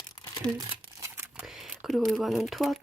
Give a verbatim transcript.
그리고 이거는 투어